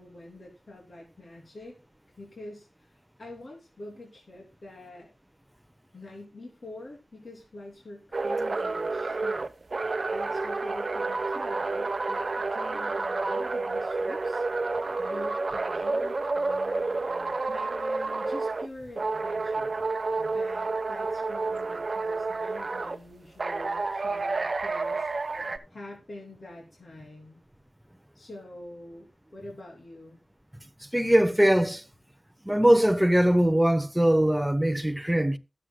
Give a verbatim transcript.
When that felt like magic because I once booked a trip that night before because flights were crazy cheap. I expected it to be chaotic, but genuinely no trips, no pressure, no planning, just pure adventure. The flights from because none unusual travel things happened that time. So, what about you? Speaking of fails, my most unforgettable one still uh, makes me cringe.